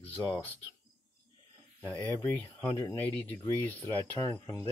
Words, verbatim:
exhaust. Now every one hundred eighty degrees that I turn from this